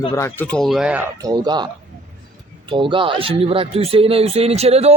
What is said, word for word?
Bıraktı Tolga'ya. Tolga. Tolga şimdi bıraktı Hüseyin'e. Hüseyin içeri doğru.